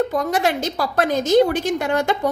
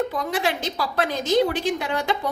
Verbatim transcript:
పొంగదండి పప్పు అనేది. ఉడికిన తర్వాత